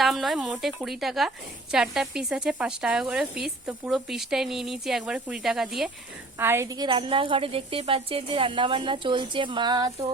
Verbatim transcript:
দাম নয়, মোটে কুড়ি টাকা। চারটা পিস আছে পাঁচ টাকা করে পিস, তো পুরো পিসটাই নিয়ে নিয়েছি একবারে কুড়ি টাকা দিয়ে। আর এদিকে রান্নাঘরে দেখতেই পাচ্ছেন যে রান্না বান্না চলছে। মা তো